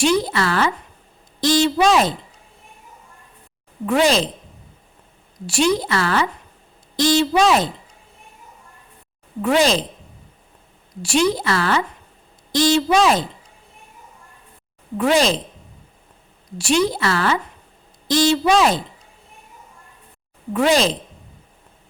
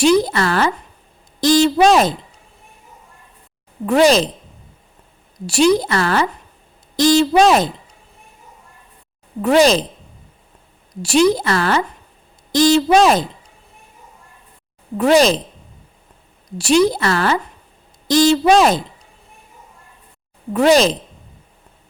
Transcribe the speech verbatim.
D R E Y. Gray. G R E Y. Gray. G R E Y. Gray. G R E Y. Gray.